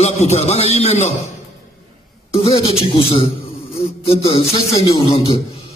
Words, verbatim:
la puterea, da imena. Vede ce cu se, sve sve neurante.